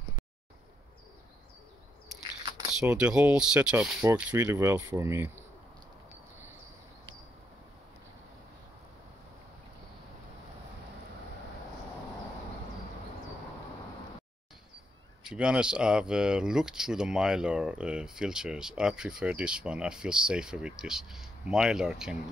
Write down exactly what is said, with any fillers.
So the whole setup worked really well for me. To be honest, I've uh, looked through the Mylar uh, filters. I prefer this one. I feel safer with this. Mylar can